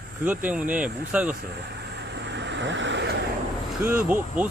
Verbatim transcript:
그것 때문에 못 살겠어요. 어? 그 모, 모